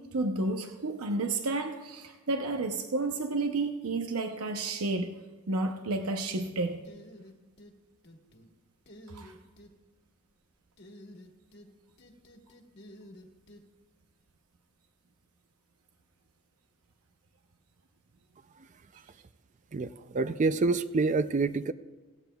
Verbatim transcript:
to those who understand that a responsibility is like a shade, not like a shifted. Yeah, educations play a critical